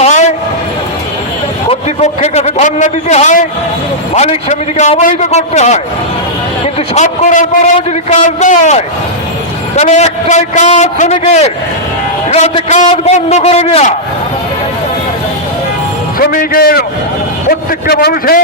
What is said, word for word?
হয়, কর্তৃপক্ষের কাছে ধর্ণা দিতে হয়, মালিক সমিতিকে অবহিত করতে হয়। কিন্তু সব করার পরেও যদি কাজ না হয় তাহলে একটাই কাজ শ্রমিকের, রাতে কাজ বন্ধ করে দেওয়া। শ্রমিকের প্রত্যেকটা মানুষের